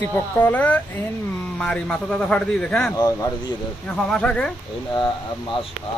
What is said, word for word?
পক্কলে in মারি মাথা দাদা ফাড় দিয়ে দেখেন ফাড় দিয়ে দেন হমাস আগে মাস